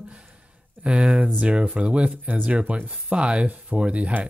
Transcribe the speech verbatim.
and zero for the width, and zero point five for the height.